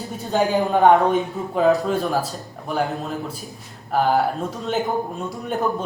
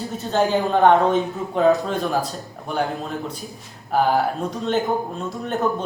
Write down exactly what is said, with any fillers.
কিছু কিছু জায়গায় ওনারা আরও ইমপ্রুভ করার প্রয়োজন আছে বলে আমি মনে করছি। নতুন লেখক নতুন লেখক